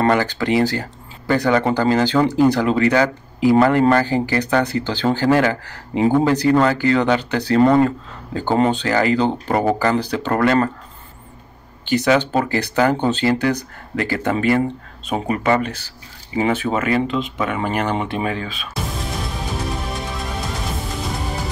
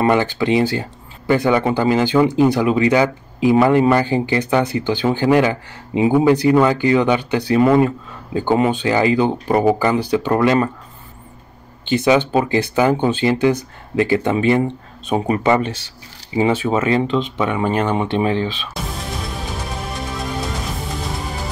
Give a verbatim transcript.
mala experiencia. Pese a la contaminación, insalubridad y mala imagen que esta situación genera, ningún vecino ha querido dar testimonio de cómo se ha ido provocando este problema, quizás porque están conscientes de que también son culpables. Ignacio Barrientos para el Mañana Multimedios.